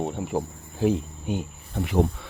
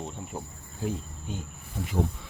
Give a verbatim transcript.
ท่านผู้ชมเฮ้ยนี่ท่านผู้ชม